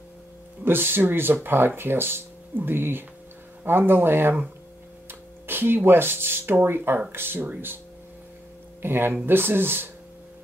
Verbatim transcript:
this series of podcasts, the On the Lam Key West Story Arc series. And this is